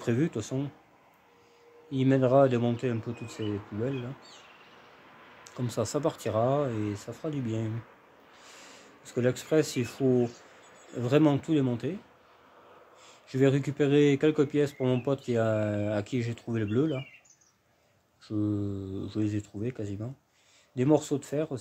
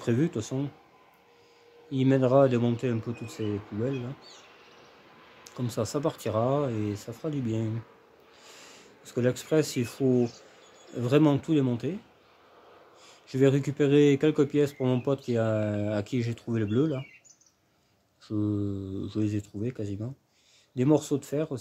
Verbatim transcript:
prévu, de toute façon. Il m'aidera à démonter un peu toutes ces poubelles là. Comme ça, ça partira et ça fera du bien. Parce que l'Express, il faut vraiment tout démonter. Je vais récupérer quelques pièces pour mon pote qui a, à qui j'ai trouvé le bleu là. Je, je les ai trouvés quasiment. Des morceaux de fer aussi.